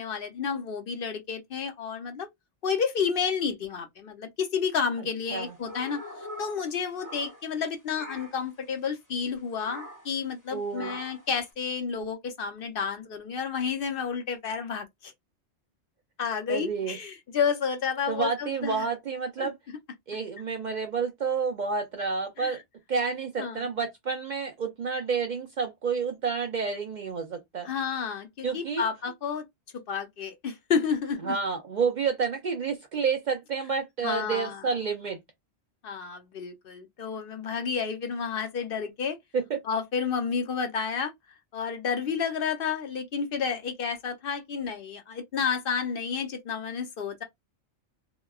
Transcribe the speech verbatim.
वाले थे ना वो भी लड़के थे और मतलब कोई भी फीमेल नहीं थी वहाँ पे मतलब किसी भी काम के लिए अच्छा। एक होता है ना, तो मुझे वो देख के मतलब इतना अनकंफर्टेबल फ़ील हुआ कि मतलब ओह! मैं कैसे इन लोगों के सामने डांस करूँगी और वहीं से मैं उल्टे पैर भाग के आ गई। अरे! जो सोचा था तो वो बहुत ही सब बहुत ही मतलब एक मेमोरेबल तो बहुत रहा, पर कह नहीं सकते ना, हाँ, बचपन में उतना डेयरिंग सब कोई उतना डेयरिंग नहीं हो सकता। हाँ, क्योंकि क्योंकि पापा को छुपा के। हाँ, वो भी होता है ना कि रिस्क ले सकते हैं बट देयर इज़ अ हाँ। लिमिट। हाँ, बिल्कुल, तो मैं भागी आई फिर वहाँ से डर के और फिर मम्मी को बताया और डर भी लग रहा था, लेकिन फिर एक ऐसा था कि नहीं अ, इतना आसान नहीं है जितना मैंने सोचा।